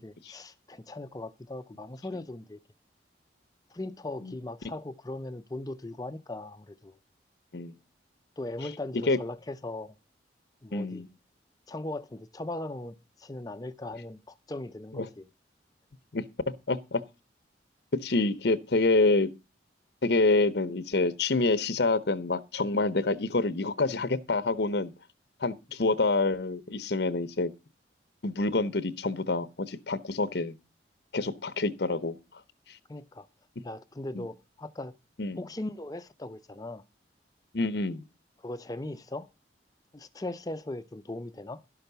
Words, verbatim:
네, 괜찮을 것 같기도 하고 망설여져 근데 이게 프린터기 막 이- 사고 그러면은 돈도 들고 하니까 아무래도 음, 또 애물단지로 이게 전락해서 뭐 어디 음, 창고 같은 데 처박아 놓지는 않을까 하는 걱정이 드는 거지. 그치, 이게 되게 되게는 이제 취미의 시작은 막 정말 내가 이거를 이것까지 하겠다 하고는 한 두어 달 있으면 이제 그 물건들이 전부 다 어디 방구석에 계속 박혀 있더라고. 그니까 야 근데 음, 너 아까 음, 복싱도 했었다고 했잖아. 음, 음. 그거 재미있어? 스트레스 해소에 좀 도움이 되나?